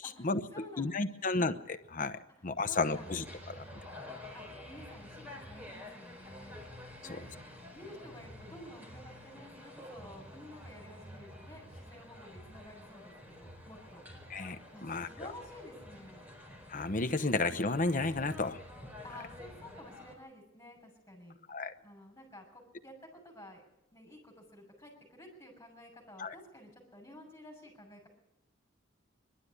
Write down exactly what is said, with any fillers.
まず、こ、いないちゃんなんで、はい。もう朝のごじとかなんで。そうです。見る人がいるとどんどん広がってね、それこそ国の発展にね、自然保護に繋がりそうですけど、もっと。ええ、まあ。羨ましいです、そういうの。アメリカ人だから拾わないんじゃないかなと。はい。ああ、それそうかもしれないですね、確かに。はい。あの、なんか、こでやったことが、ね、いいことすると返ってくるっていう考え方は、はい。確かにちょっと日本人らしい考えか